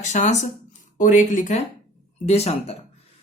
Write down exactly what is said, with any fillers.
अक्षांश और एक लिखा है देशांतर।